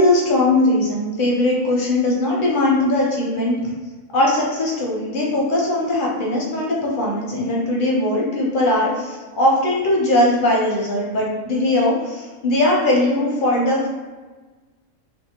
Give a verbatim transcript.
a strong reason. Favorite question does not demand to the achievement or success story. They focus on the happiness, not the performance. In a today world, people are often to judge by the result, but they here they are value for the